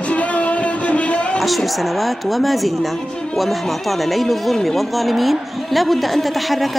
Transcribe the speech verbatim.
عشر سنوات وما زلنا، ومهما طال ليل الظلم والظالمين لا بد أن تتحرك